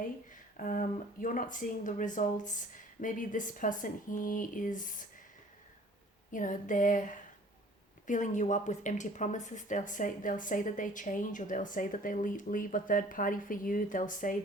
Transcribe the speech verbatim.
Um, you're not seeing the results. Maybe this person here is, you know, they're filling you up with empty promises. They'll say they'll say that they change, or they'll say that they leave, leave a third party for you. They'll say